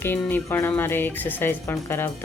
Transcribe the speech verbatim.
સ્કિનની પણ અમારે એક્સરસાઇઝ પણ કરાવતા